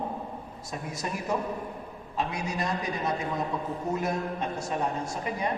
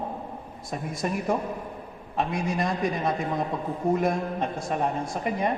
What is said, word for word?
Sa misang ito, aminin natin ang ating mga pagkukulang at kasalanan sa Kanya